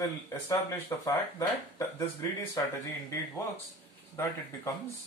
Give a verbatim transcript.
will establish the fact that this greedy strategy indeed works, so that it becomes